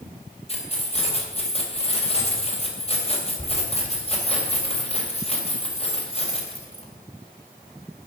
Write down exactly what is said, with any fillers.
(no speech)